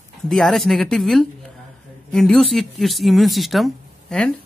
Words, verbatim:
the Rh negative will induce it, its immune system and